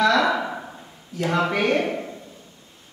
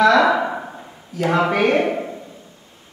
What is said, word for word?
यहाँ पे